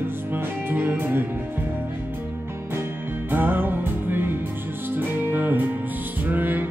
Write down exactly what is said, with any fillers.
is my dwelling. I won't be just another string.